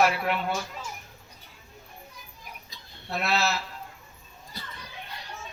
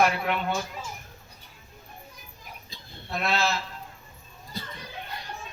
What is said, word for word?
कार्यक्रम होत मला